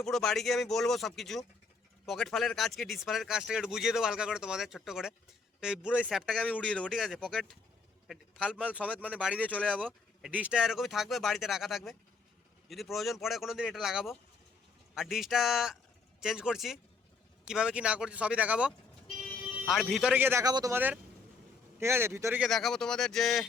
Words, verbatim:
পুরো বাড়ি গিয়ে আমি বলবো সব কিছু। পকেট ফালের কাজকে ডিসফালের কাজটাকে একটু বুঝিয়ে দেবো হালকা করে তোমাদের ছোট্ট করে। তো এই পুরো এই স্যাপটাকে আমি উড়িয়ে দেবো, ঠিক আছে। পকেট ফাল মাল সমেত মানে বাড়ি নিয়ে চলে যাবো। ডিশটা এরকমই থাকবে, বাড়িতে রাখা থাকবে, যদি প্রয়োজন পড়ে কোনো দিন এটা লাগাবো। আর ডিশটা চেঞ্জ করছি, কিভাবে কি না করছি সবই দেখাবো। আর ভিতরে গিয়ে দেখাবো তোমাদের, ঠিক আছে। ভিতরে গিয়ে দেখাবো তোমাদের যে